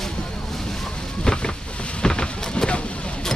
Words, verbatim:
(no speech)